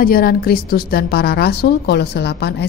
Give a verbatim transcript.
Ajaran Kristus dan para Rasul, Kolose delapan ayat